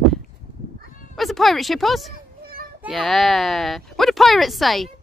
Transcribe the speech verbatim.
Where's the pirate ship, Oz? Yeah. What do pirates say?